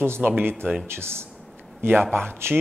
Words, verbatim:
nobilitantes. E a partir